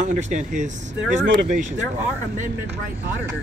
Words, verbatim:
understand his, there his are, motivations. There are amendment right auditors.